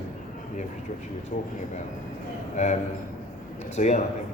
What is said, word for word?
the infrastructure you're talking about. Um, so yeah, I think